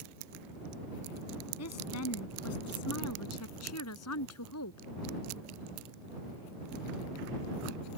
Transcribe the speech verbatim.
This then was the smile which had cheered us on to hope.